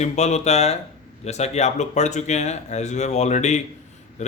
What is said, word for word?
simple होता है, जैसा कि आप लोग पढ़ चुके हैं, एज यू हैव ऑलरेडी